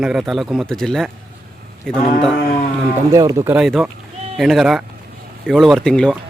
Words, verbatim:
ನಗರ ತಾಲೂಕು ಮತ್ತು ಜಿಲ್ಲೆ. ಇದು ನಮ್ಮ ತ ನಮ್ಮ ತಂದೆಯವ್ರದ್ದು ಕರ. ಇದು ಹೆಣ್ಗರ, ಏಳುವರೆ ತಿಂಗಳು.